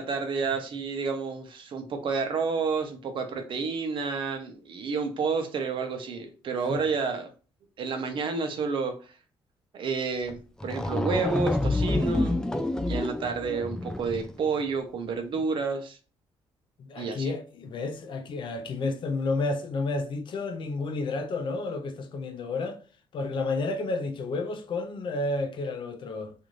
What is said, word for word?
tarde así, digamos, un poco de arroz, un poco de proteína y un postre o algo así. Pero ahora ya en la mañana solo, eh, por ejemplo, huevos, tocino, y en la tarde un poco de pollo con verduras y Aquí, así. ¿ves? Aquí, aquí me est- no me has, no me has dicho ningún hidrato, ¿no? Lo que estás comiendo ahora. Porque la mañana que me has dicho huevos con, eh, ¿qué era lo otro?